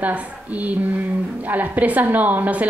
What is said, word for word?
Y a las presas no, no se las